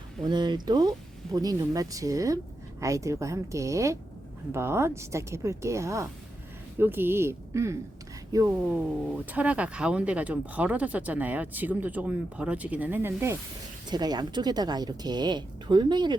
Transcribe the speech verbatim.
오늘도 모닝 눈맞춤 아이들과 함께 한번 시작해 볼게요. 여기 음, 요 철화가 가운데가 좀 벌어졌었잖아요. 지금도 조금 벌어지기는 했는데 제가 양쪽에다가 이렇게 돌멩이를